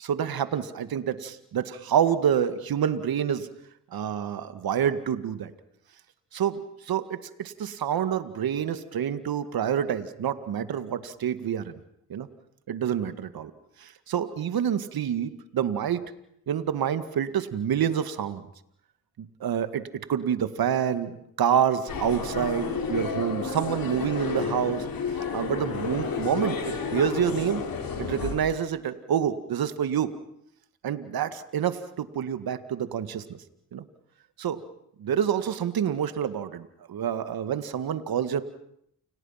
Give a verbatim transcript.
So that happens. I think that's that's how the human brain is uh, wired to do that. So so it's it's the sound our brain is trained to prioritize, not matter what state we are in. You know, it doesn't matter at all. So even in sleep, the might you know the mind filters millions of sounds. Uh, it, it could be the fan, cars outside your home, someone moving in the house. Uh, but the mo- moment it hears your name, it recognizes it. uh, Oh, this is for you, and that's enough to pull you back to the consciousness. You know. So there is also something emotional about it. Uh, uh, when someone calls your